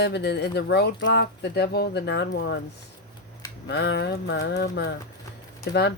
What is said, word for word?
And then in the roadblock, the devil, the nine wands. My, my, my. Divine